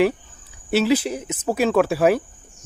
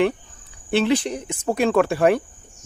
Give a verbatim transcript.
ইংলিশে স্পোকেন করতে হয়।